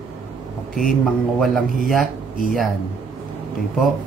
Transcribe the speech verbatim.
Okay, mga walang hiya, iyan. Okay po.